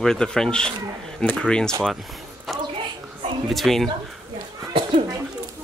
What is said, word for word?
We're at the French and the Korean spot. Between